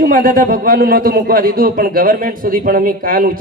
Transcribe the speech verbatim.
માતા ભગવાનનું નહોતું મૂકવા દીધું, પણ ગવર્મેન્ટ સુધી પણ અમે કાન